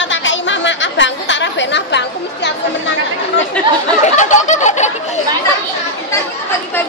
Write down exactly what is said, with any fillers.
Tak kayak mama abangku tak rabekno abangku mesti aku menang terus.